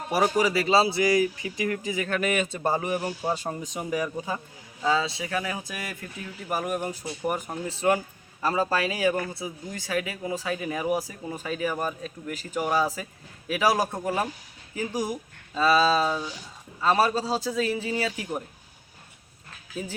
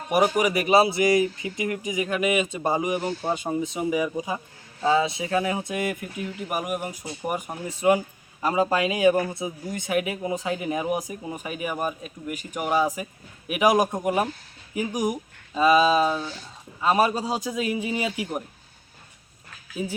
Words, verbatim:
পরখ করে দেখলাম যে ফিফটি ফিফটি যেখানে হচ্ছে বালু এবং খোয়ার সংমিশ্রণ দেওয়ার কথা সেখানে হচ্ছে ফিফটি ফিফটি বালু এবং খোয়ার সংমিশ্রণ আমরা পাইনি এবং হচ্ছে দুই সাইডে কোনো সাইডে ন্যারো আছে, কোনো সাইডে আবার একটু বেশি চওড়া আছে, এটাও লক্ষ্য করলাম। কিন্তু আমার কথা হচ্ছে যে ইঞ্জিনিয়ার কি করে,